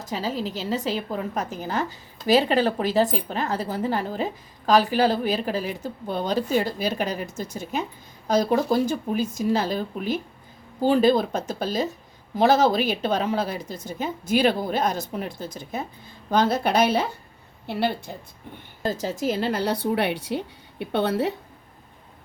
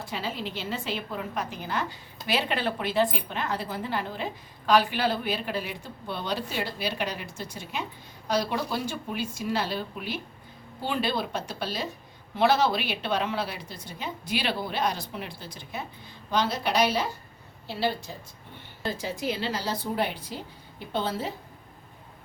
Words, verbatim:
Channel இன்றைக்கி என்ன செய்ய போகிறோன்னு பார்த்தீங்கன்னா வேர்க்கடலை பொடி தான் செய்ய போகிறேன். அதுக்கு வந்து நான் ஒரு கால் கிலோ அளவு வேர்க்கடலை எடுத்து வறுத்து எடு வேர்க்கடலை எடுத்து வச்சுருக்கேன். அது கூட கொஞ்சம் புளி, சின்ன அளவு புளி, பூண்டு ஒரு பத்து பல், மிளகா ஒரு எட்டு வரமிளகா எடுத்து வச்சுருக்கேன், ஜீரகம் ஒரு அரை ஸ்பூன் எடுத்து வச்சுருக்கேன். வாங்க கடாயில் எண்ணெய் வச்சாச்சு வச்சாச்சு எண்ணெய் நல்லா சூடாயிடுச்சு. இப்போ வந்து